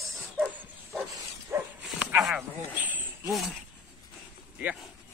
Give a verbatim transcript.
Ah, vamos. Vamos. Yeah.